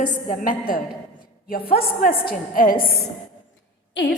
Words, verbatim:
the method. Your first question is, if